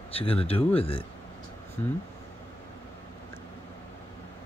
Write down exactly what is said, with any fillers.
What you gonna do with it? Hmm?